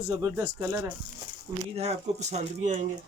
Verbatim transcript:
ज़बरदस्त कलर है, उम्मीद है आपको पसंद भी आएंगे।